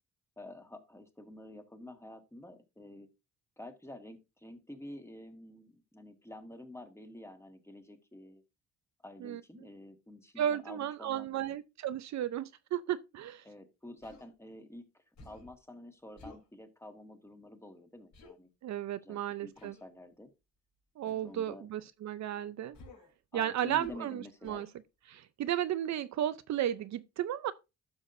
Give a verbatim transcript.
Eee, ha işte, bunları yapabilmen hayatında, eee, gayet güzel. Renk renkli bir, emm, hani, planların var belli yani, hani, gelecek, eee, aylar Hı hı. için. Eee, bunu şimdiden Gördüğüm an almış olman almaya çalışıyorum. Evet, bu zaten, eee, ilk almazsan, hani, sonradan bilet kalmama durumları da oluyor, değil mi? Yani, Evet, özellikle büyük maalesef. konserlerde. Evet, onu Oldu, da başıma geldi. Yani A, kime alarm gidemedin kurmuştum mesela? oysa ki. Gidemedim değil, Coldplay'di. Gittim ama